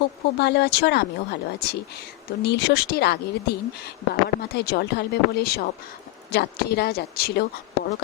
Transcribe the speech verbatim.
খুব খুব ভালো আছো আর আমিও ভালো আছি। তো নীলষষ্ঠীর আগের দিন বাবার মাথায় জল ঢালবে বলে সব যাত্রীরা যাচ্ছিল বড়